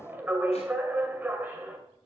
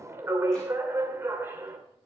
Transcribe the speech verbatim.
Await further instruction.